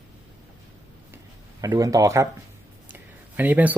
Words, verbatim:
มาดูกันต่อครับอันนี้เป็น